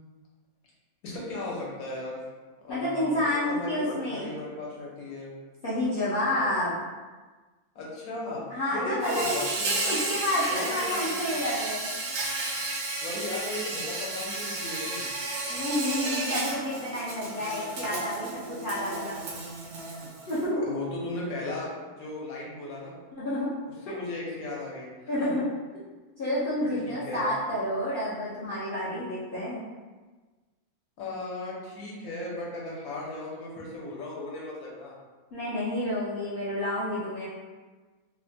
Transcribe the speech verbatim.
इसका क्या हो सकता है यार? मतलब अ, इंसान समय के की उसमें। बर्बाद बर्बाद करती है। सही जवाब। अच्छा। हाँ ये तो कैसे पता होगा? नहीं, इसके बाद तो यार तुम्हारे आंसर हो जा रहे हैं। वही यार, वही बहुत आसान सी चीज है ये। नहीं नहीं, ये क्या तुमको इतना टाइम लग गया है, इससे आसान ही सब कुछ आ रहा वो तो तुमने पहला जो लाइन बोला ना, उससे मुझे एक याद आ गई। था। चलो तुम जीते हो ठीक है। सात करोड़, अब तुम्हारी बारी, देखते हैं। आ, ठीक है, बट अगर हार जाऊं तो मैं फिर से बोल रहा हूँ, रोने मत लगना। मैं नहीं रहूंगी, मैं रुलाऊंगी तुम्हें।